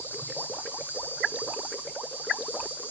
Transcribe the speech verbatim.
(no speech)